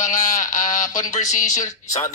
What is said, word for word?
mga uh, conversation. Sa